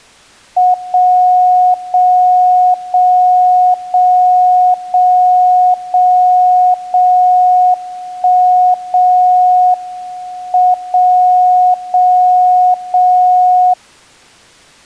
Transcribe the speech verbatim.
(no speech)